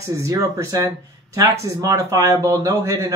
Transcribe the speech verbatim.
is zero percent. Tax is modifiable, no hidden